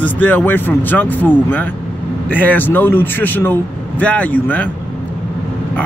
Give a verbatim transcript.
to stay away from junk food, man. It has no nutritional value, man.